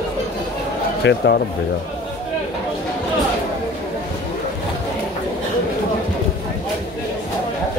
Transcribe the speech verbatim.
Fiyatlar böyle.